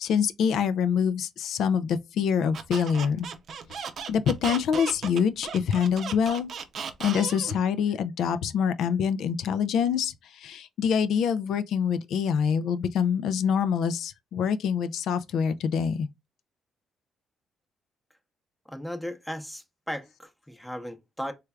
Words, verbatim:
since A I removes some of the fear of failure. The potential is huge if handled well, and as society adopts more ambient intelligence, the idea of working with A I will become as normal as working with software today. Another aspect we haven't touched